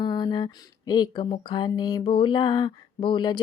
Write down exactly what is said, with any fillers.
एकमुखाने बोला बोला